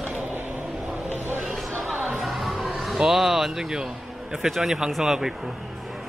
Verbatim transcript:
와 완전 귀여워. 옆에 쩌니 방송하고 있고.